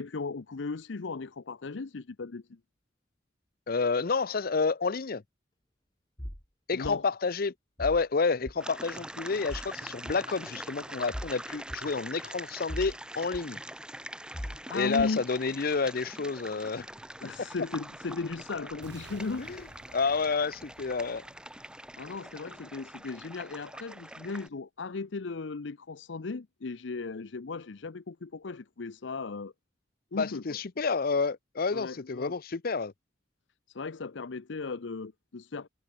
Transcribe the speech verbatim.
Et puis on, on pouvait aussi jouer en écran partagé, si je dis pas de bêtises. Euh, non, ça, euh, en ligne. Écran non. partagé. Ah ouais, ouais, écran partagé en privé. Et je crois que c'est sur Black Ops justement qu'on a, on a pu jouer en écran scindé en ligne. Ah, et là, oui. ça donnait lieu à des choses. Euh... C'était du sale, comme on dit chez nous. Ah ouais, ouais c'était. Euh... Ah non, c'est vrai que c'était génial. Et après, je me souviens, ils ont arrêté l'écran scindé. Et j'ai, moi, j'ai jamais compris pourquoi. J'ai trouvé ça. Euh, bah, c'était super. Euh... Ah non, ouais, c'était ouais. vraiment super. C'est vrai que ça permettait de, de se faire